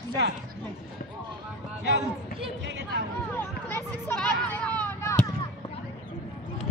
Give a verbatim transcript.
Sudah. Ya.